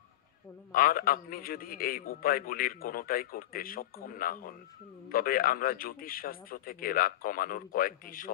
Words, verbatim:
আর আপনি যদি এই উপায়গুলির কোনোটাই করতে সক্ষম না হন, তবে আমরা জ্যোতিষশাস্ত্র থেকে রাগ কমানোর কয়েকটি